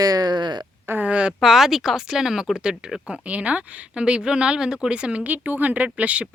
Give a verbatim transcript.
பாதி காஸ்ட்டில் நம்ம கொடுத்துட்ருக்கோம். ஏன்னா நம்ம இவ்வளோ நாள் வந்து கொடி சம்மங்கி டூ ஹண்ட்ரட் ப்ளஸ் ஷிப்